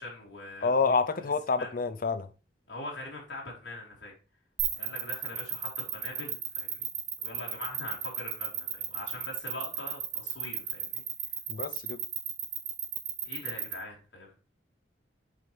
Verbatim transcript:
اه اعتقد هو بتاع واسمها، باتمان فعلا. هو غالبا بتاع باتمان انا فاكر. قال لك دخل يا باشا حط القنابل فاهمني، ويلا يا جماعه احنا هنفجر المبنى فاهم، عشان بس لقطه تصوير فاهمني. بس كده. ايه ده يا جدعان فاهم.